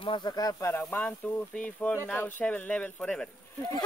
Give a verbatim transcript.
Vamos a sacar para one, two, three, four, now seven level forever.